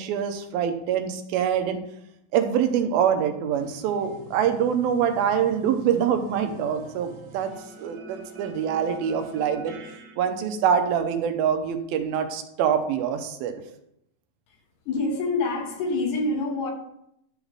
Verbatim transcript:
anxious, frightened, scared, and everything all at once. So I don't know what I will do without my dog. So that's that's the reality of life. That once you start loving a dog, you cannot stop yourself. Yes, and that's the reason, you know what?